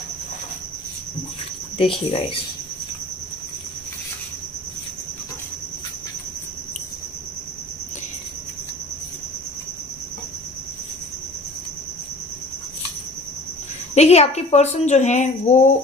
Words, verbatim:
देखिए गाइस, देखिए आपकी पर्सन जो है वो